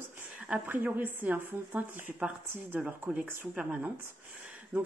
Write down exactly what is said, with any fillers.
A priori, c'est un fond de teint qui fait partie de leur collection permanente. Donc,